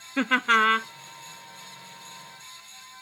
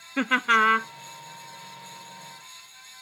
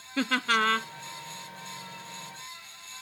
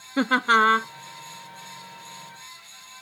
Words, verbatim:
(no speech)